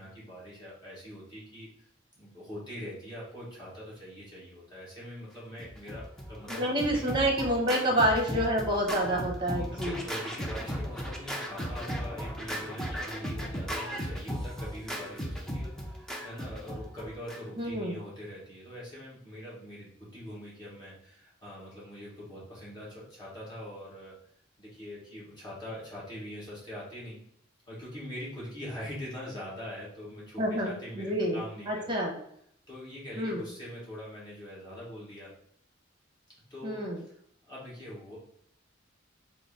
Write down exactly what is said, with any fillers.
की बारिश अ, ऐसी होती है कि होती रहती है, आपको छाता तो चाहिए चाहिए होता है। ऐसे में मतलब मैं मेरा अ, मतलब मैंने भी सुना है कि मुंबई का बारिश जो है बहुत ज़्यादा होता है। बहुत जी। अच्छी होती थी बारिश, तो मतलब मैं छाता आपका एक ज़रूरी बन जाता है कि चाहिए होता है, कभी भी बारिश हो सकती है। है ना? और कभी-कभार तो रुकती नहीं है, हुँ। होते रहती है। तो ऐसे में मेरा मेरी बुद्धि घूमी कि अब मैं अ, मतलब मुझे एक तो बहुत पसंदीदा छ छाता था और देखिए कि छाता छाते भी हैं, सस्ते आते नहीं और क्योंकि मेरी खुद की हाइट इतना ज़्यादा है, तो मैं छोटे छाते मेरे ऊपर जी, काम नहीं अच्छा। करेंगे। तो ये कह लीजिए हुँ। गुस्से में थोड़ा मैंने जो है ज़्यादा बोल दिया। तो हुँ। अब देखिए वो